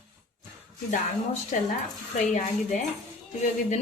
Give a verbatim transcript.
ಇದು ಆಲ್ಮೋಸ್ಟ್ ಎಲ್ಲ ಫ್ರೈ ಆಗಿದೆ. ಇವಾಗ ಇದನ್ನು